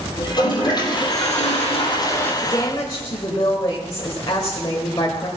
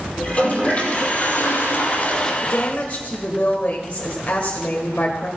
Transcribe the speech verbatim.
Damage to the buildings is estimated by